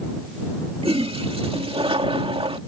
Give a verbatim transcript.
(no speech)